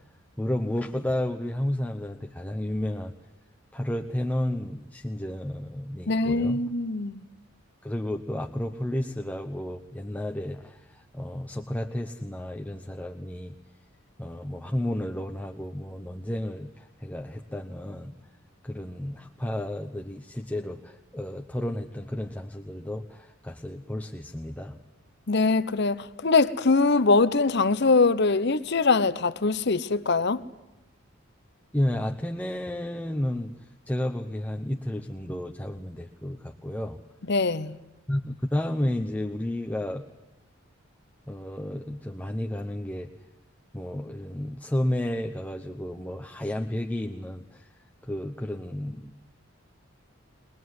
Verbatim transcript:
그럼 무엇보다 우리 한국 사람들한테 가장 유명한 파르테논 신전이 있고요. 네. 그리고 또 아크로폴리스라고 옛날에 어, 소크라테스나 이런 사람이 어, 뭐 학문을 논하고 뭐 논쟁을 해가 했다는 그런 학파들이 실제로 어, 토론했던 그런 장소들도 가서 볼 수 있습니다. 네, 그래요. 근데 그 모든 장소를 일주일 안에 다 돌 수 있을까요? 예, 아테네는 제가 보기에 한 이틀 정도 잡으면 될 것 같고요. 네. 그 다음에 이제 우리가 어, 좀 많이 가는 게 뭐 이런 섬에 가가지고 뭐 하얀 벽이 있는 그 그런